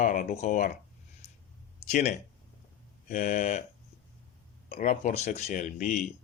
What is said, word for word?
war du ko war ci ne rapport sexuel bi